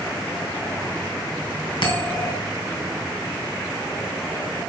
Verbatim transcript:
(no speech)